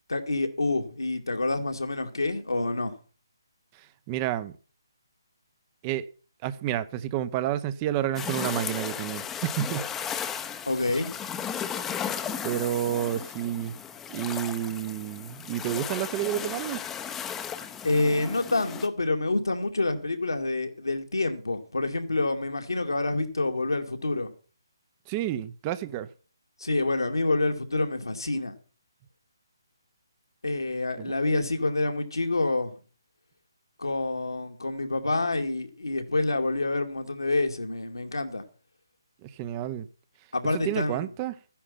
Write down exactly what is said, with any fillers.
Ta- Y, uh, ¿y te acordás más o menos qué o no? Mira, eh, ah, mira, así como en palabras sencillas lo arreglan con una máquina que tenía. Ok. Pero sí. ¿Y, ¿y te gustan las películas de Marvel? Eh, no tanto, pero me gustan mucho las películas de, del tiempo. Por ejemplo, me imagino que habrás visto Volver al Futuro. Sí, clásicas. Sí, bueno, a mí Volver al Futuro me fascina. Eh, la vi así cuando era muy chico con, con mi papá y, y después la volví a ver un montón de veces. Me, me encanta. Es genial. ¿Eso Aparte tiene están, cuántas?